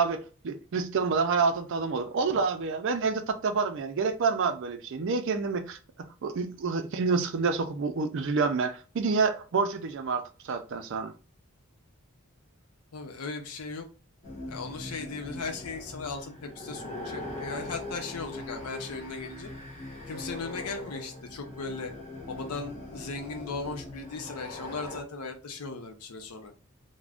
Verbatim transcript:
abi risk almadan hayatın tadımı olur. Olur abi ya. Ben evde tat yaparım yani. Gerek var mı abi böyle bir şey? Niye kendimi kendimi sıkıntıya sokup üzülüyorum ben? Bir dünya borç ödeyeceğim artık bu saatten sonra. Abi öyle bir şey yok. Ya onu şey diyebilir, her şey sana altın tepside sunulacak. Yani hatta şey olacak abi, her şey önüne gelecek. Kimsenin önüne gelmiyor işte, çok böyle babadan zengin doğmuş biri değilsen her şey. Onlar zaten hayatta şey oluyorlar bir süre sonra.